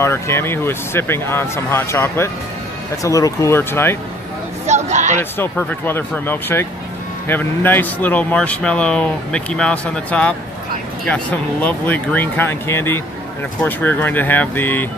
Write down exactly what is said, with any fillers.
Daughter Cami, who is sipping on some hot chocolate. That's a little cooler tonight. So good. But it's still perfect weather for a milkshake. We have a nice little marshmallow Mickey Mouse on the top. Got some lovely green cotton candy. And of course we are going to have the